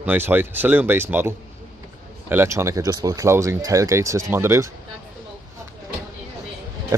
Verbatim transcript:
Nice height, saloon based model. Electronic adjustable closing tailgate system on the boot.